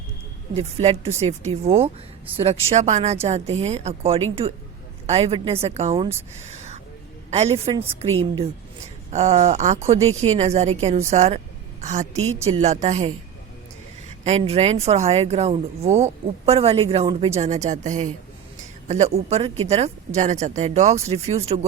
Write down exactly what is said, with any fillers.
They fled to safety, वो सुरक्षा पाना चाहते हैं। According to I witness accounts elephant screamed, आंखों देखे नज़ारे के अनुसार हाथी चिल्लाता है। And ran for higher ground, वो ऊपर वाले ग्राउंड पे जाना चाहता है, मतलब ऊपर की तरफ जाना चाहता है। Dogs refuse to